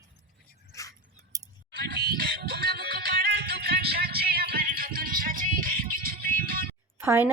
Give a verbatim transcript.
final